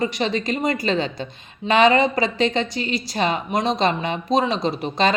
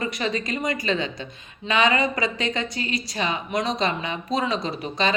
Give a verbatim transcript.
वृक्ष देखील म्हटलं जातं. नारळ प्रत्येकाची इच्छा मनोकामना पूर्ण करतो. कारण